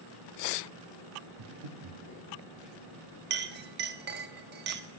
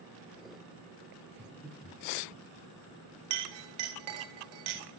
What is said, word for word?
(no speech)